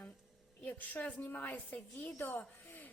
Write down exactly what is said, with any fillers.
Якщо я знімаю це відео,